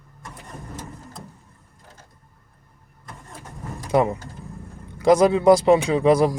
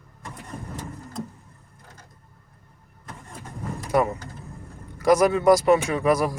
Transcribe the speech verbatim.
Tamam. Gaza bir bas bakalım şöyle gaza.